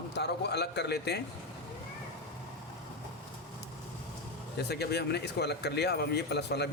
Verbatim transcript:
हम तारों को अलग कर लेते हैं। जैसा कि अभी हमने इसको अलग कर लिया, अब हम ये प्लस वाला